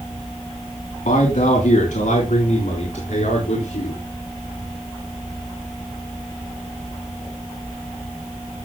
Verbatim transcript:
Bide thou here till I bring thee money to pay our good Hugh.